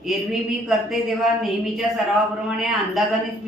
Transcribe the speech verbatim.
एरवी मी करते तेव्हा नेहमीच्या सरावाप्रमाणे अंदाजानेच